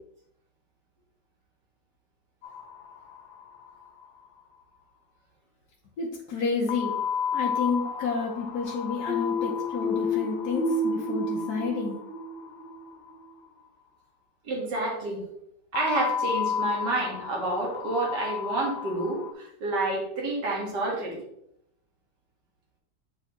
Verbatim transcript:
It's crazy. I think uh, people should be allowed to explore different things before deciding. Exactly. I have changed my mind about what I want to do like three times already.